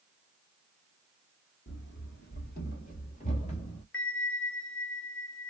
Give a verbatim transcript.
(no speech)